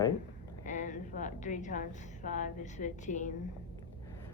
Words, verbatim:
Right. And five, three times five is fifteen.